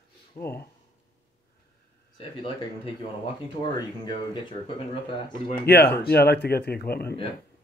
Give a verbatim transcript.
Cool. So if you'd like, I can take you on a walking tour, or you can go get your equipment real fast. What do you want to do yeah, first? Yeah, I'd like to get the equipment. Yeah.